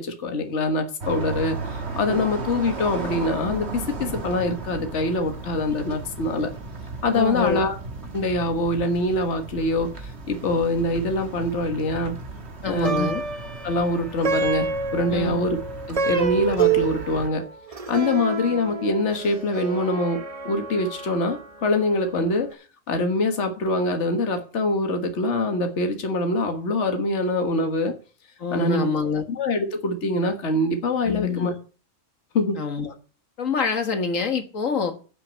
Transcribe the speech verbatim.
வச்சுருக்கோம் இல்லைங்களா, nuts powder அதை நம்ம தூவிட்டோம் அப்படின்னா அந்த பிசு பிசுப்பெல்லாம் இருக்காது, கையில் ஒட்டாது அந்த நட்ஸ்னால. அதை வந்து ஓஹோ! அழகா உருண்டையாவோ இல்லை நீல வாக்குலேயோ இப்போ இந்த இதெல்லாம் பண்ணுறோம் இல்லையா, ஆமாங்க. எல்லாம் உருட்டுறோம் பாருங்க, உருண்டையாவோ ம். இருக்கு நீல வாக்கில் உருட்டுவாங்க. அந்த மாதிரி நமக்கு என்ன ஷேப்பில் வேணுமோ நம்ம உருட்டி வச்சிட்டோம்னா குழந்தைங்களுக்கு வந்து அருமையாக சாப்பிட்ருவாங்க. அது வந்து ரத்தம் ஊறுறதுக்கெல்லாம் அந்த பேரிச்சம்பழம்லாம் அவ்வளோ அருமையான உணவு. ஆனா ம். நீங்க ஆமாங்க. சும்மா எடுத்து குடுத்தீங்கன்னா கண்டிப்பா வாயில வைக்க ம். மாட்டாங்க. ஆமா. ரொம்ப அழகா சொன்னீங்க. இப்போ